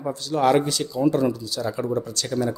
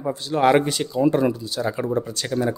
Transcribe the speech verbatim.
ఆఫీస్లో ఆరోగ్యశ్రీ కౌంటర్ ఉంటుంది సార్, అక్కడ కూడా ప్రత్యేకమైన